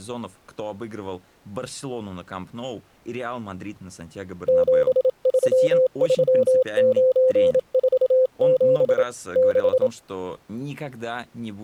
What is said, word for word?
сезонов, кто обыгрывал Барселону на Камп Ноу и Реал Мадрид на Сантьяго Бернабеу. Сетьен очень принципиальный тренер. Он много раз говорил о том, что никогда не будет